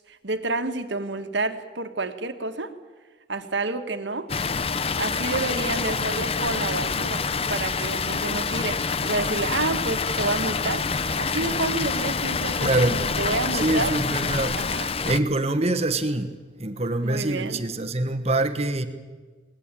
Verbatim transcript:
de tránsito multar por cualquier cosa, hasta algo que no, así deberían de hacerlo con la balanza para que no tire. Voy a decirle, ah, pues te va a multar. Así es fácil de hacer. Claro, te voy a multar. Sí, eso es verdad. En Colombia es así. En Colombia, si, si estás en un parque